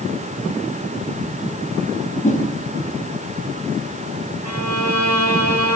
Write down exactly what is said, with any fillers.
(no speech)